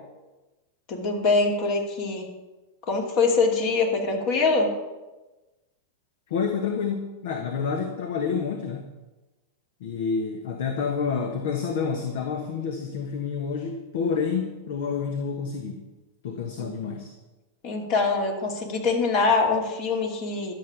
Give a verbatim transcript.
Tudo bem por aqui? Como que foi seu dia? Foi tranquilo? Foi, foi tranquilo. Na, na verdade, trabalhei um monte, né? E até tava, tô cansadão, assim, tava a fim de assistir um filminho hoje, porém, provavelmente não vou conseguir. Tô cansado demais. Então, eu consegui terminar um filme que